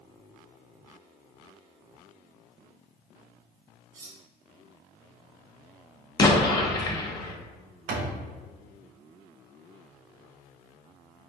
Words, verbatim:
(no speech)